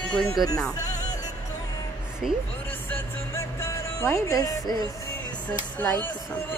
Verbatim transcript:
going good now. See? Why this is this light or something?